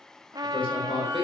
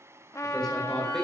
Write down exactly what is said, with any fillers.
Just a topic.